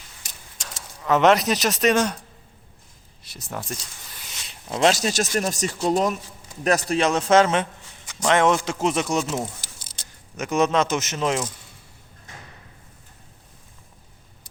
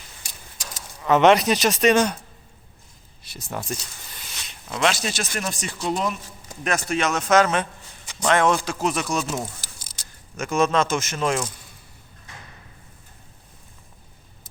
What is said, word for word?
А верхня частина шістнадцять. А верхня частина всіх колон, де стояли ферми, має ось таку закладну. Закладна товщиною